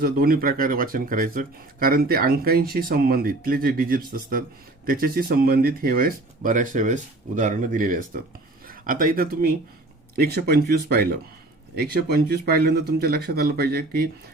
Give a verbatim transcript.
दोन्ही प्रकारे वाचन करायचं, कारण ते अंकांशी संबंधितले जे डिजिट्स असतात त्याच्याशी संबंधित हे वेळेस बऱ्याचशा वेळेस उदाहरणं दिलेली असतात. आता इथं तुम्ही एकशे पंचवीस पाहिलं, एकशे पंचवीस पाहिल्यानंतर तुमच्या लक्षात आलं पाहिजे की